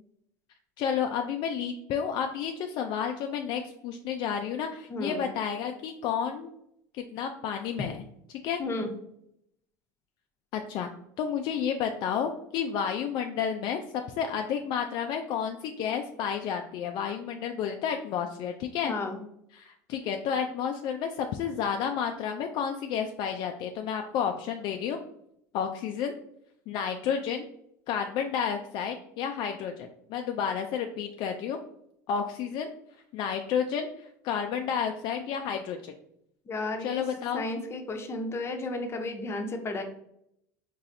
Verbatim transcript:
चलो अभी मैं लीड पे हूँ। अब ये जो सवाल जो मैं नेक्स्ट पूछने जा रही हूँ ना, ये हम्म। बताएगा कि कौन कितना पानी में है। ठीक है। हम्म। अच्छा, तो मुझे ये बताओ कि वायुमंडल में सबसे अधिक मात्रा में कौन सी गैस पाई जाती है। वायुमंडल बोले तो एटमॉस्फेयर। ठीक है। हाँ। ठीक है, तो एटमॉस्फेयर में सबसे ज्यादा मात्रा में कौन सी गैस पाई जाती है? तो मैं आपको ऑप्शन दे रही हूँ। ऑक्सीजन, नाइट्रोजन, कार्बन डाइऑक्साइड या हाइड्रोजन। मैं दोबारा से रिपीट कर रही हूँ। ऑक्सीजन, नाइट्रोजन, कार्बन डाइऑक्साइड या हाइड्रोजन। यार ये चलो बताओ। साइंस के क्वेश्चन तो है जो मैंने कभी ध्यान से पढ़ा